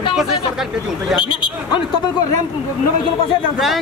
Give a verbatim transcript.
कसरी सरकार खेती हुन्छ यहाँ अनि तपाईको र्याम्प नभइकन कसरी जान्छ